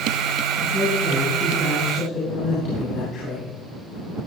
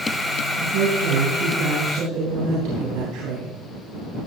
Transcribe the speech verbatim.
Hopefully, keep our so they will have to give that tree.